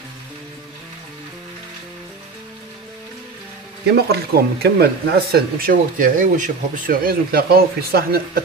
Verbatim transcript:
كما قلت لكم نكمل نعسل المشوق تاعي ونشبحه بالسوغيز ونتلاقاو في صحن